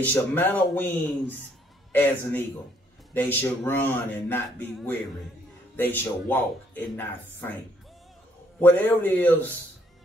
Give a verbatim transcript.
They shall mount on wings as an eagle. They shall run and not be weary. They shall walk and not faint. Whatever it is